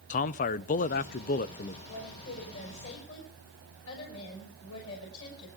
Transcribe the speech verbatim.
Tom fired bullet after bullet from his. When it could have been done safely, other men would have attempted